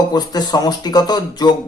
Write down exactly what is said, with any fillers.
প্রস্থের সমষ্টি কত? যোগ